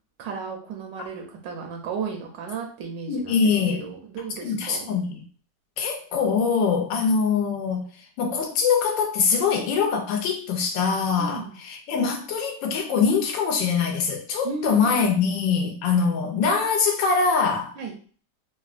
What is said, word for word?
カラーを好まれる方がなんか多いのかなってイメージなんですけええ、ど、どうで確かにすか？確かに。結構、あのーもうこっちの方ってすごい色がパキッとした、うん。え、マットリップ結構人気かもしれないです。ちょうっと前ん。に、あの、ナーズから、はい。